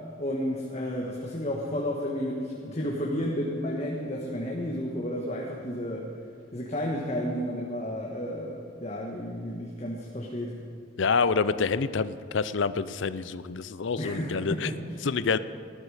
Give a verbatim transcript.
Und äh, das passiert mir auch voll oft, irgendwie telefonieren mit meinem Handy, dass ich mein Handy suche oder so, einfach diese, diese Kleinigkeiten, die man immer äh, ja, irgendwie nicht ganz versteht. Ja, oder mit der Handytaschenlampe das Handy suchen, das ist auch so eine geile, so eine geile